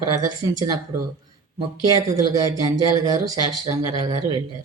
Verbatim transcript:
ప్రదర్శించినప్పుడు ముఖ్య అతిథులుగా జంజాల గారు, శేషరంగారావు గారు వెళ్ళారు.